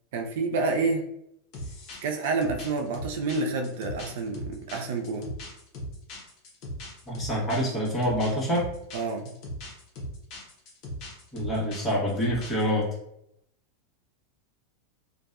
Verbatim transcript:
كان في بقى ايه كاس عالم ألفين وأربعتاشر، مين اللي خد احسن احسن جون؟ أحسن حارس في ألفين وأربعتاشر؟ اه لا دي صعبة، اديني اختيارات.